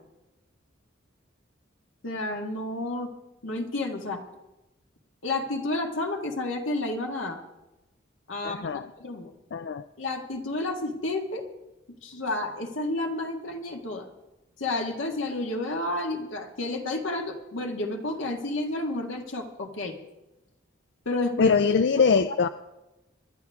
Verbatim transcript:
O sea, no, no entiendo. O sea, la actitud de la chama que sabía que la iban a, a mandar Ajá, a otro mundo. ajá. La actitud del asistente, o sea, esa es la más extraña de todas. O sea, yo te decía algo, yo veo a alguien que le está disparando, bueno, yo me puedo quedar en silencio a lo mejor del shock, ok. Pero después, Pero ir directo.